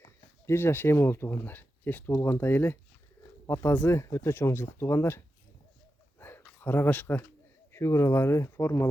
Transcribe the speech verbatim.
Bir жаш эми болуп туугандар. Кеч туулгандай эле. Атасы өтө чоң жылкы туугандар. Кара кашка фигуралары, формалары